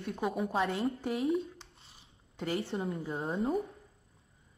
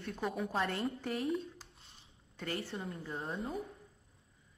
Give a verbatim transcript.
Ficou com quarenta e três, se eu não me engano.